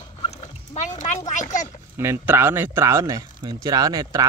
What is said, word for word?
ban ban vài chục mình tráo này tráo này mình tráo này tráo